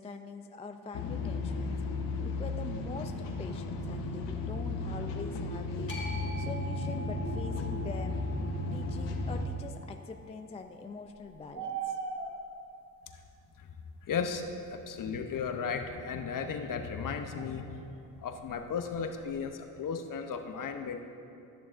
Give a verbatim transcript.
misunderstandings or family tensions require the most patience and they don't always have a solution, but facing them teaches, or teaches acceptance and emotional balance. Yes, absolutely, you're right. And I think that reminds me of my personal experience. A close friends of mine been